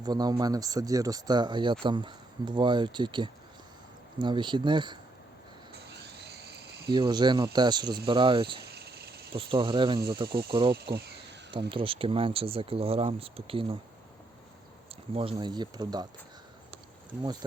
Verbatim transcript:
Вона в мене в саді росте, а я там буваю тільки на вихідних. І ожину теж розбирають по сто гривень за таку коробку, там трошки менше за кілограм, спокійно можна її продати.